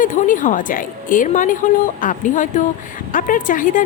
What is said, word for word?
ধনী হওয়া যায়। এর মানে হলো আপনি হয়তো আপনার চাহিদার